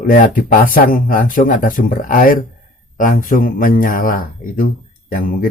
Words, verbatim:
lihat dipasang langsung ada sumber air langsung menyala, itu yang mungkin